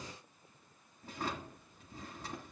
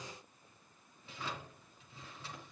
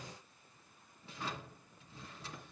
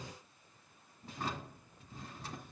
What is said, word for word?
(no speech)